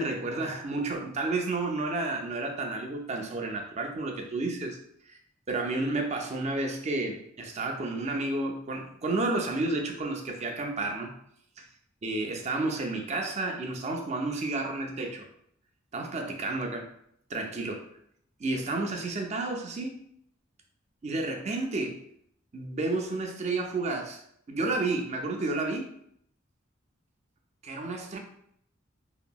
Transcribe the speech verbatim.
recuerda mucho, tal vez no, no era, no era tan algo tan sobrenatural como lo que tú dices, pero a mí me pasó una vez que estaba con un amigo, con, con uno de los amigos, de hecho, con los que fui a acampar, ¿no? Eh, estábamos en mi casa y nos estábamos fumando un cigarro en el techo. Estábamos platicando acá, tranquilo. Y estábamos así sentados, así. Y de repente vemos una estrella fugaz. Yo la vi, me acuerdo que yo la vi, que era una estrella